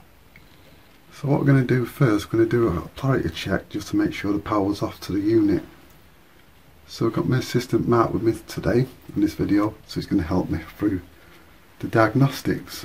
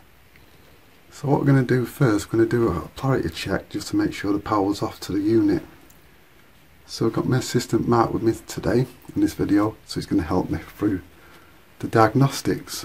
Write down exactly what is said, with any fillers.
So what we're going to do first, we're going to do a polarity check just to make sure the power's off to the unit. So I've got my assistant Mark with me today in this video, so he's going to help me through the diagnostics.